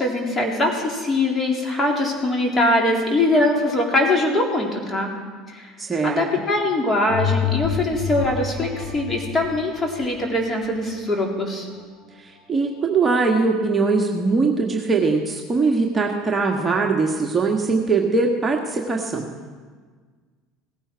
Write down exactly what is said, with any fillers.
presenciais acessíveis, rádios comunitárias e lideranças locais ajudou muito, tá? Adaptar Certo. a linguagem e oferecer horários flexíveis também facilita a presença desses grupos. E quando há aí opiniões muito diferentes, como evitar travar decisões sem perder participação?